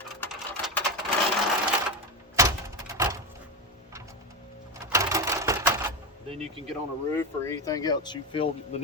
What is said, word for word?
Then you can get on a roof or anything else you feel the